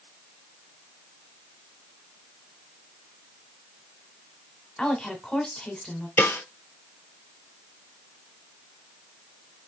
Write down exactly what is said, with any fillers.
Alec had a coarse taste in women.